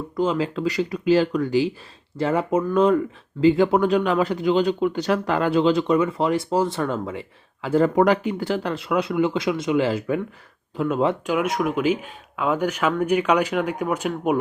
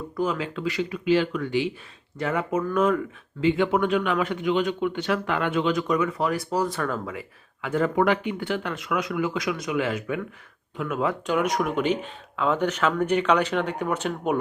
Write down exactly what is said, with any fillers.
Two আমি একটা বিষয় একটু ক্লিয়ার করে দিই, যারা পণ্যর বিজ্ঞাপনের জন্য আমার সাথে যোগাযোগ করতে চান তারা যোগাযোগ করবেন ফর স্পন্সর নাম্বারে, আর যারা প্রোডাক্ট কিনতে চান তারা সরাসরি লোকেশনে চলে আসবেন। ধন্যবাদ। চলুন শুরু করি। আমাদের সামনে যে কালেকশনটা দেখতে পাচ্ছেন পোলো,